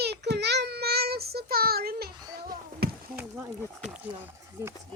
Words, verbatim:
You can have my story. Oh, what is it?